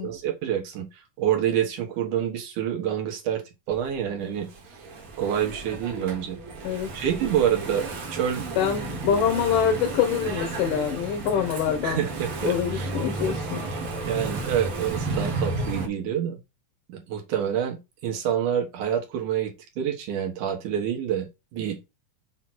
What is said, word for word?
Nasıl yapacaksın? Orada iletişim kurduğun bir sürü gangster tip falan yani, hani, kolay bir şey değil bence. Evet. Şeydi bu arada, çöl Ben Bahamalar'da kalırım mesela. Niye Bahamalardan oraya gitmeyeceksin? Yani, evet, orası daha tatlı gibi geliyor da. Muhtemelen insanlar hayat kurmaya gittikleri için, yani tatile değil de bir